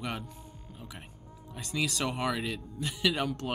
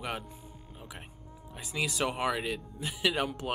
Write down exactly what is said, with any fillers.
God. Okay. I sneezed so hard it, it unplugged.